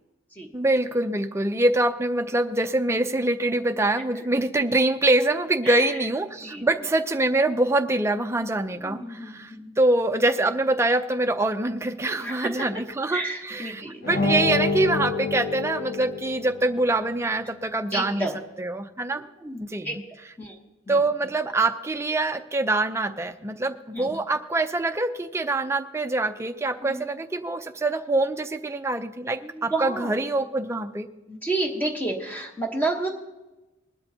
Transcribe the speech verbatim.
जी। बिल्कुल, बिल्कुल। ये तो आपने मतलब जैसे मेरे से रिलेटेड ही बताया मुझ मेरी तो ड्रीम प्लेस है, मैं अभी गई नहीं हूँ, जी, बट जी। सच में मेरा बहुत दिल है वहाँ जाने का। हुँ, हुँ, हुँ। तो जैसे आपने बताया अब तो मेरा और मन कर गया वहाँ जाने का। जी, जी। बट यही है ना कि वहाँ पे कहते हैं ना मतलब कि जब तक बुलावा नहीं आया तब तक आप जा नहीं एकदम। सकते हो, है ना? हुँ, जी। एकदम। हुँ, हुँ, तो मतलब आपके लिए केदारनाथ है, मतलब हुँ, वो हुँ। आपको ऐसा लगा कि केदारनाथ पे जाके कि आपको ऐसा हुँ, लगा कि वो सबसे ज़्यादा होम जैसी फीलिंग आ रही थी, लाइक आपका घर बहुत। ही हो खुद वहाँ पे? जी, देखिए मतलब